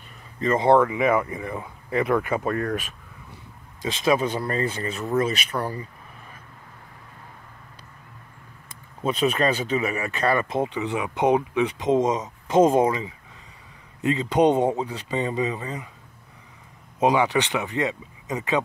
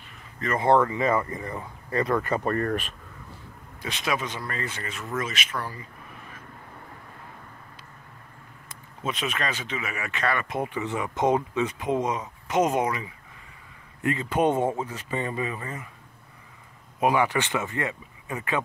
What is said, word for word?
you know, hardened out, you know, after a couple of years. This stuff is amazing. It's really strong. What's those guys that do that? A catapult? There's a pole, there's pole, uh, pole vaulting. You can pole vault with this bamboo, man. Well, not this stuff yet. In a couple